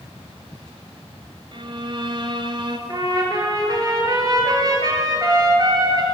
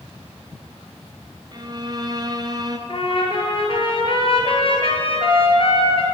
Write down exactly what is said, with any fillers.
(no speech)